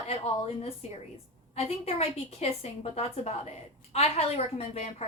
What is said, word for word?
at all in this series. I think there might be kissing, but that's about it. I highly recommend Vampire